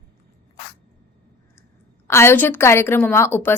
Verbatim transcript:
આયોજિત કાર્યક્રમમાં ઉપસ્થિત